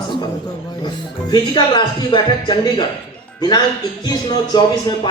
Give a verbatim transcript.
physical राष्ट्रीय बैठक चंडीगढ़ दिनांक इक्कीस नौ चौबीस में